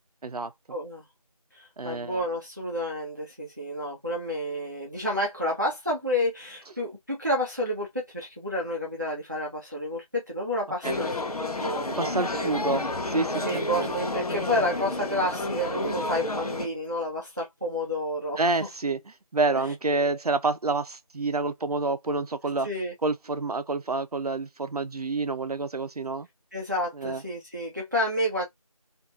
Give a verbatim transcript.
Esatto. Oh, ma è Ehm buono assolutamente, sì, sì, no, pure a me diciamo ecco la pasta pure più più che la pasta con le polpette, perché pure a noi capitava di fare la pasta con le polpette, proprio la pasta Okay. Pasta al sugo. Sì, sì, sì, sì. perché poi è la cosa classica che uno fa ai bambini, no, la pasta al pomodoro. Eh sì, vero, anche se la pa la pastina col pomodo poi non so col Sì. col forma col fa col il formaggino, quelle cose così, no, Esatto, eh. sì, sì, che poi a me qua